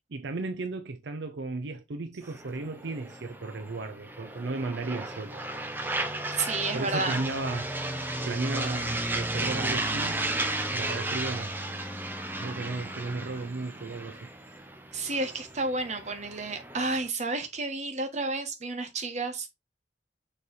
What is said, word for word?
Y también entiendo que estando con guías turísticos por ahí uno tiene cierto resguardo, porque no me mandaría solo. Sí, es Por eso verdad. planeaba, planeaba despegar el privado. Creo que no, que no me robo mucho o algo así. Sí, es que está bueno ponerle. Ay, ¿sabes qué vi? La otra vez vi unas chicas